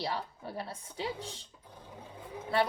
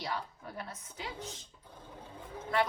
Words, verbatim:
Here we're going to stitch. Now